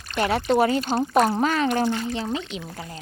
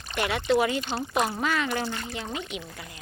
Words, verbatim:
แต่ละตัวนี่ท้องป่องมากแล้วนะยังไม่อิ่มกันเลย